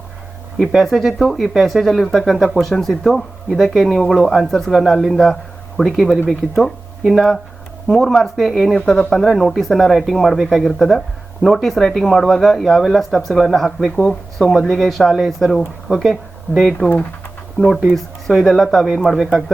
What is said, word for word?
ಈ ಪ್ಯಾಸೇಜ್ ಇತ್ತು. ಈ ಪ್ಯಾಸೇಜಲ್ಲಿರ್ತಕ್ಕಂಥ ಕ್ವಶನ್ಸ್ ಇತ್ತು. ಇದಕ್ಕೆ ನೀವುಗಳು ಆನ್ಸರ್ಸ್ಗಳನ್ನ ಅಲ್ಲಿಂದ ಹುಡುಕಿ ಬರಿಬೇಕಿತ್ತು. ಇನ್ನು ಮೂರು ಮಾರ್ಕ್ಸ್ಗೆ ಏನಿರ್ತದಪ್ಪ ಅಂದರೆ ನೋಟಿಸನ್ನು ರೈಟಿಂಗ್ ಮಾಡಬೇಕಾಗಿರ್ತದೆ. ನೋಟಿಸ್ ರೈಟಿಂಗ್ ಮಾಡುವಾಗ ಯಾವೆಲ್ಲ ಸ್ಟೆಪ್ಸ್ಗಳನ್ನು ಹಾಕಬೇಕು. ಸೊ ಮೊದಲಿಗೆ ಶಾಲೆ ಹೆಸರು, ಓಕೆ, ಡೇಟು, ನೋಟಿಸ್, ಸೊ ಇದೆಲ್ಲ ತಾವೇನು ಮಾಡಬೇಕಾಗ್ತದೆ